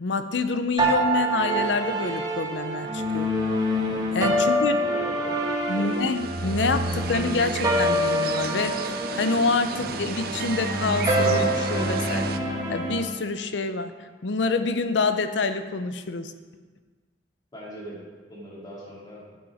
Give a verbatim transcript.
Maddi durumu iyi olmayan ailelerde böyle problemler çıkıyor. Yani, çünkü ne ne yaptıklarını gerçekten bilmiyorlar ve, hani, o artık ev içinde kalsın, şu vs. ya, bir sürü şey var. Bunları bir gün daha detaylı konuşuruz. Bence de bunları daha sonra